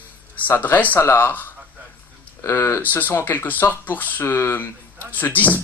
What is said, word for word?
s'adressent à l'art, euh, ce sont en quelque sorte pour se, se disputer